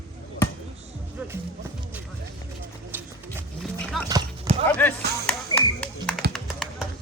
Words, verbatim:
Yes.